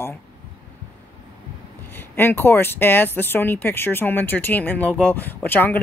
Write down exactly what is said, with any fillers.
And of course, it has the Sony Pictures Home Entertainment logo, which I'm going to